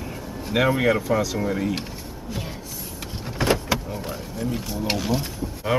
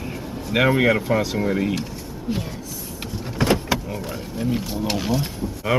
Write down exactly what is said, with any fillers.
Now we gotta find somewhere to eat. Yes. All right, let me pull over. All